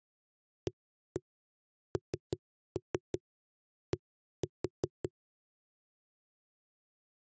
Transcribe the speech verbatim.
(no speech)